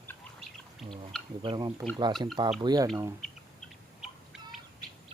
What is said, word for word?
Oh, iba naman pong klaseng pabo yan, oh.